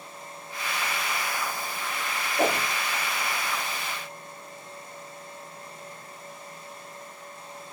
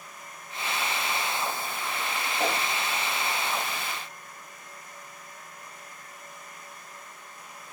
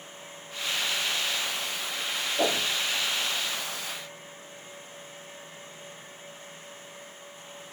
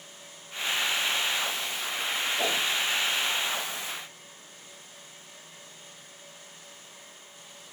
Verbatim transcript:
(no speech)